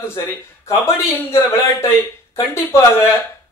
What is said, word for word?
சரி, கபடி என்கிற விளையாட்டை கண்டிப்பாக